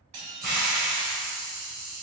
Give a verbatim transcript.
(no speech)